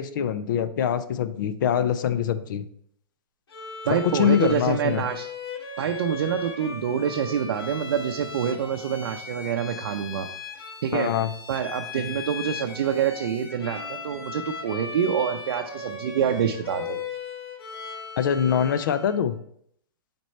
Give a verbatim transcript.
Tasty बनती है प्याज की सब्जी, प्याज लहसुन की सब्जी भाई। कुछ नहीं तो जैसे मैं नाश भाई तो मुझे ना तो तू दो डिश ऐसी बता दे, मतलब जैसे पोहे तो मैं सुबह नाश्ते वगैरह में खा लूंगा, ठीक है, हाँ। पर अब दिन में तो मुझे सब्जी वगैरह चाहिए दिन रात में, तो मुझे तू पोहे की और प्याज की सब्जी की यार डिश बता दे। अच्छा नॉन वेज खाता तू?